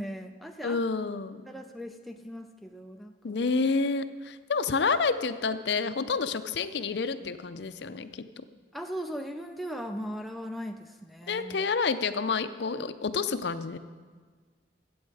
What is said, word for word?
ね、汗あったらそれしてきますけど、なんかねえ。でも皿洗いって言ったってほとんど食洗機に入れるっていう感じですよね、きっと。あ、そうそう、自分ではまあ洗わないですね。で、手洗いっていうか、まあ、こう落とす感じで